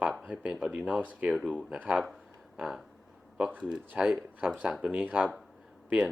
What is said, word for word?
ปรับให้เป็น Ordinal Scale ดูนะครับอ่าก็คือใช้คำสั่งตัวนี้ครับเปลี่ยน